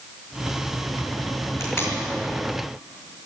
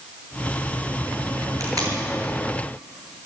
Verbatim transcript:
(no speech)